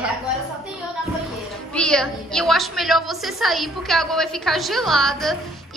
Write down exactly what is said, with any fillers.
Agora só tem eu na banheira. Bia, e eu acho melhor você sair porque a água vai ficar gelada.